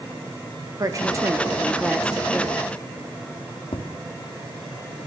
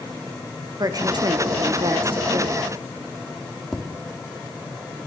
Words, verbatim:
Bertram twinkled and glanced at Billy.